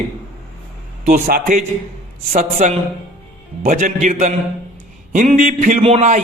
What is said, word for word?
તો સાથે જ સત્સંગ, ભજન કીર્તન, હિન્દી ફિલ્મોના